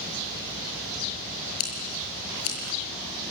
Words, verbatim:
(no speech)